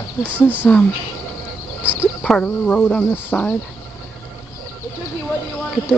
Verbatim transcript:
This is um, part of the road on this side. Look at